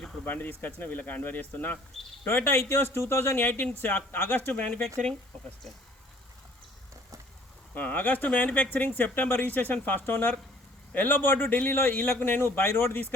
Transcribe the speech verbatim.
ఇప్పుడు బండి తీసుకొచ్చిన వీళ్ళకి హ్యాండ్ఓవర్ చేస్తున్నా. Toyota Etios two thousand eighteen August manufacturing first August manufacturing September registration first owner. Yellow board ఢిల్లీలో వీళ్ళకు నేను బై రోడ్ తీసుకు